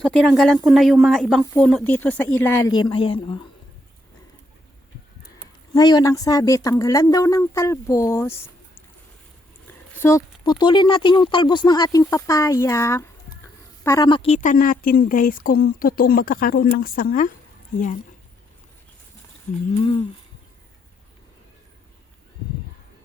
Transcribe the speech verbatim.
So, tinanggalan ko na yung mga ibang puno dito sa ilalim. Ayan, oh. Ngayon, ang sabi, tanggalan daw ng talbos. So, putulin natin yung talbos ng ating papaya para makita natin, guys, kung totoong magkakaroon ng sanga. Ayan. Hmm.